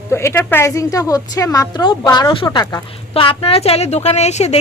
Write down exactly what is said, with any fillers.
তো এটার প্রাইসিংটা হচ্ছে মাত্র বারোশো টাকা। তো আপনারা চাইলে দোকানে এসে